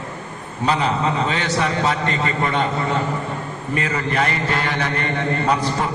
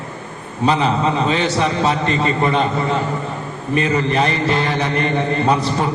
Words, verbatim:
మన వైఎస్ఆర్ పార్టీకి కూడా మీరు న్యాయం చేయాలని మనస్ఫూర్తి